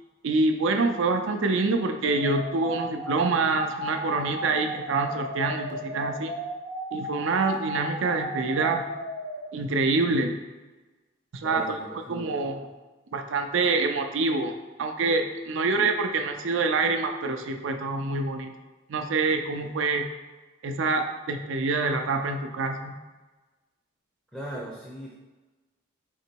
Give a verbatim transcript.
Y bueno, fue bastante lindo porque yo tuve unos diplomas, una coronita ahí que estaban sorteando y cositas así. Y fue una dinámica de despedida increíble. O sea, todo fue como bastante emotivo. Aunque no lloré porque no he sido de lágrimas, pero sí fue todo muy bonito. No sé cómo fue esa despedida de la etapa en tu caso. Claro, sí.